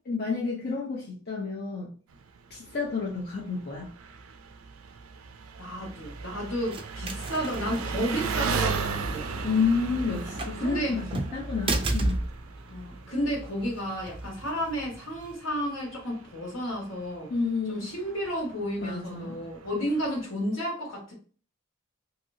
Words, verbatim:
아니, 만약에 그런 곳이 있다면 비싸더라도 가볼 거야. 나도 나도 비싸더 난 더 비싸더라고. 음, 역시. 근데 살구나. 근데 거기가 약간 사람의 상상을 조금 벗어나서 음. 좀 신비로워 보이면서도 맞아. 어딘가는 존재할 것 같은